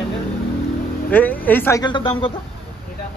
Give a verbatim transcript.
এই সাইকেলটার দাম কত?